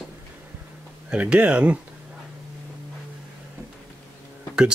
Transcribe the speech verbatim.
And again,